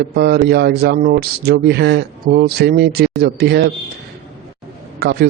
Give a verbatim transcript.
Paper या exam notes जो भी हैं वो सेम ही चीज़ होती है। काफ़ी